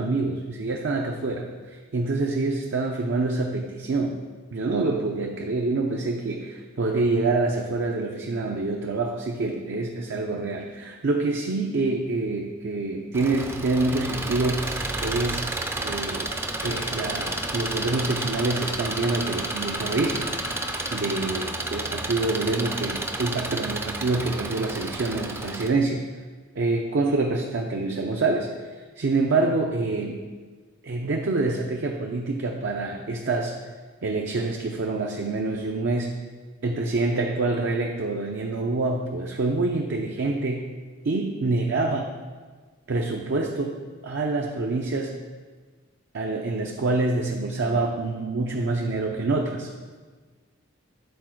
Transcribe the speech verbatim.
amigos, si ya están acá afuera. Entonces ellos estaban firmando esa petición. Yo no lo podía creer, yo no pensé que podría llegar a las afueras de la oficina donde yo trabajo, así que es, es algo real. Lo que sí eh, eh, que tiene, tiene mucho sentido es eh, que la, los gobiernos seccionales están llenos de, de terroristas, de, del partido de gobierno que el partido, el partido que perdió las elecciones de presidencia, eh, con su representante Luisa González. Sin embargo, eh, eh, dentro de la estrategia política para estas elecciones que fueron hace menos de un mes, el presidente actual reelecto, Daniel Noboa, pues fue muy inteligente y negaba presupuesto a las provincias en las cuales desembolsaba mucho más dinero que en otras.